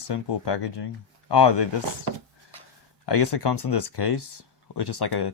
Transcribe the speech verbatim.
simple packaging. Oh, they, this, I guess it comes in this case, which is like a